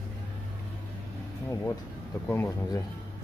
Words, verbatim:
Ну вот, такой можно взять.